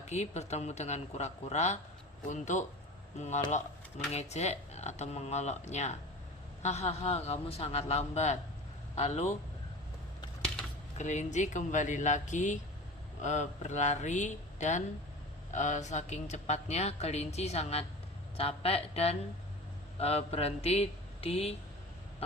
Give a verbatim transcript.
lagi bertemu dengan kura-kura untuk mengolok, mengejek atau mengoloknya. Hahaha, kamu sangat lambat. Lalu kelinci kembali lagi e, berlari dan e, saking cepatnya kelinci sangat capek dan e, berhenti di